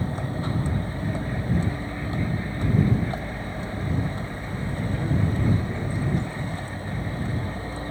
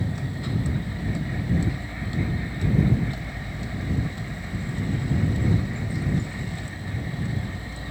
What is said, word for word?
(no speech)